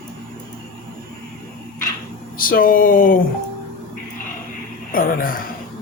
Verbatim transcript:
So, I don't know.